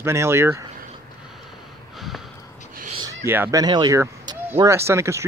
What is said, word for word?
Ben Haley here. Yeah, Ben Haley here. We're at Seneca Street.